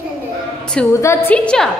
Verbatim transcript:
To the teacher.